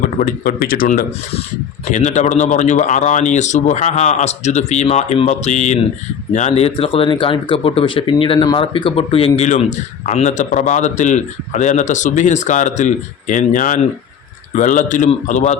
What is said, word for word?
പഠിപ്പിച്ചിട്ടുണ്ട്. എന്നിട്ട് അവിടെ നിന്ന് പറഞ്ഞു അറാനി സുബ്ഹഹ അസ്ജുദു ഫീമാ ഇംബത്തീൻ, ഞാൻ ലൈലത്തുൽ ഖദറിനെ കാണിപ്പിക്കപ്പെട്ടു, പക്ഷേ പിന്നീട് എന്നെ മറപ്പിക്കപ്പെട്ടു എങ്കിലും അന്നത്തെ പ്രഭാതത്തിൽ അതേ അന്നത്തെ സുബ്ഹി നിസ്കാരത്തിൽ ഞാൻ വെള്ളത്തിലും അതുപോലെ